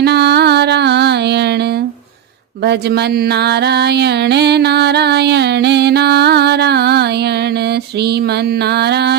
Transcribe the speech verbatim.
Narayan Bhajman Narayan Narayan Narayan Shriman Narayan.